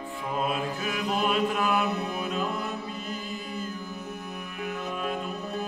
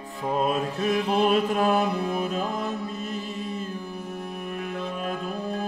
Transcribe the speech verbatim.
For que votre amour a mis